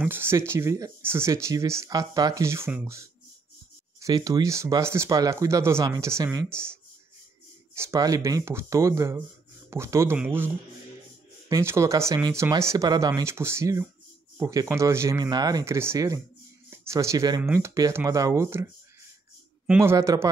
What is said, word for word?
muito suscetíveis, suscetíveis a ataques de fungos. Feito isso, basta espalhar cuidadosamente as sementes. Espalhe bem por, toda, por todo o musgo. Tente colocar as sementes o mais separadamente possível, porque quando elas germinarem, crescerem, se elas estiverem muito perto uma da outra, uma vai atrapalhar